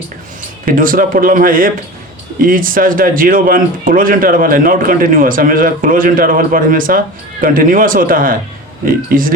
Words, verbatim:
फिर दूसरा प्रॉब्लम है F is such that zero one clause interval है, नॉट कंटिन्यूअस, हमेशा क्लोज इंटरवल पर हमेशा कंटिन्यूअस होता है, इसलिए